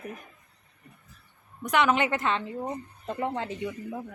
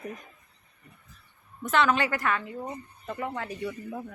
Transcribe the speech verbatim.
มื้อเช้าน้องเล็กไปถามอยู่ตกลงว่าได้หยุดบ่